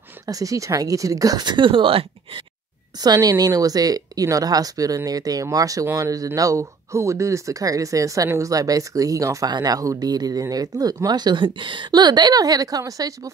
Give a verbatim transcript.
I said, she trying to get you to go to the light. Sonny and Nina was at, you know, the hospital and everything. Marsha wanted to know who would do this to Curtis. And Sonny was like, basically, he gonna find out who did it and everything. Look, Marsha, look, they done had a conversation before.